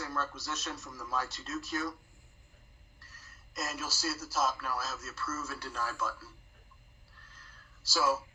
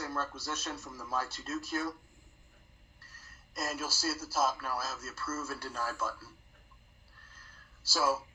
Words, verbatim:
same requisition from the My To Do queue. And you'll see at the top now I have the approve and deny button. So